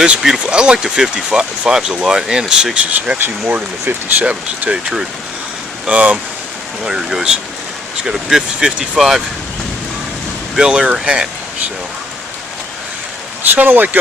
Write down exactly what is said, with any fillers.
This is beautiful. I like the fifty-fives a lot, and the sixes, actually more than the fifty-sevens, to tell you the truth. Um, oh, here it goes. It's got a fifty-five Bel Air hat, so it's kind of like